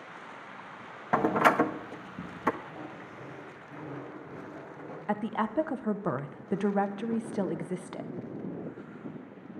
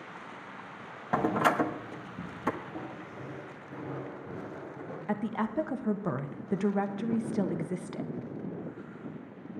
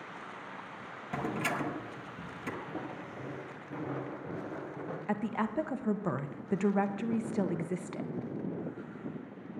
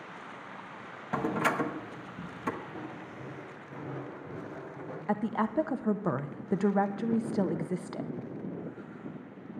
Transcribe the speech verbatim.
At the epoch of her birth, the directory still existed.